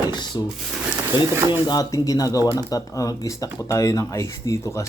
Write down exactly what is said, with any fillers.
So, ganito po yung ating ginagawa. Nag-stack uh, po tayo ng ice dito kasi